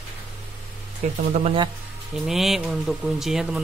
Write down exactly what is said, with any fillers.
Oke teman-teman ya, ini untuk kuncinya teman